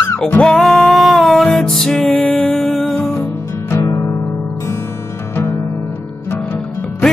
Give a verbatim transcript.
I wanted to